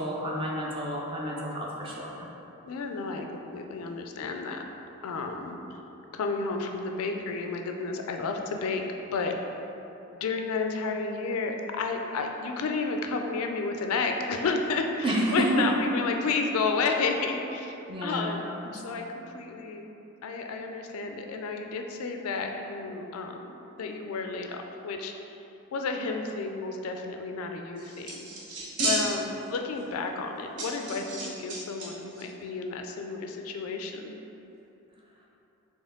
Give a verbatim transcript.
on my mental, my mental health for sure. Yeah, no, I completely understand that. Um, coming home from the bakery, my goodness, I love to bake, but during that entire year, I, I you couldn't even come near me with an egg without me being like, please go away. Yeah. Um, so I completely I I understand it. And now you did say that you um that you were laid off, which was a him thing, most definitely not a you thing. But um looking back on it, what advice would you give someone who might be in that similar situation?